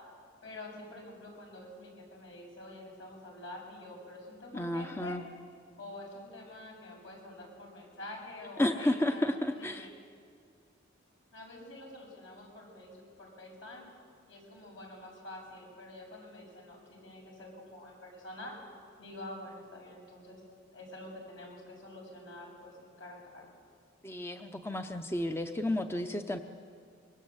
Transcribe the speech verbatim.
Pero así, por ejemplo, cuando es mi jefe me dice: "Oye, necesitamos hablar", y yo: "¿Pero es un tema Ajá. urgente o es un tema que me puedes mandar por mensaje o por llamada?". Y a veces sí lo solucionamos por Face por FaceTime y es como, bueno, más fácil, pero ya cuando me dicen: "No, sí tiene que ser como en persona", digo: "Ah, bueno, está bien". Entonces, es algo que tenemos que solucionar, pues, en cara a cara. Sí, es un poco más sensible. Es que como tú dices,